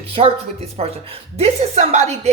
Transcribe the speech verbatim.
church with this person. This is somebody that